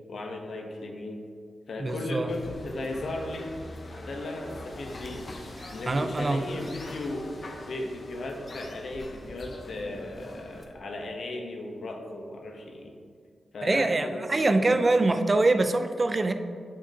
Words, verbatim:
واعمل لايك لمين، فكل بالظبط. الكونتنت اللي هيظهر لي ده اللي انا هستفيد بيه. لكن انا مش انا هلاقي فيديو فيديوهات الاقي فيديوهات آه، على اغاني ورقص ومعرفش ايه. ف هي يعني ايا كان بقى المحتوى ايه، بس هو محتوى غير